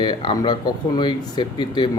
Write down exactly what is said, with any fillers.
আমরা কখনোই সেফটিতে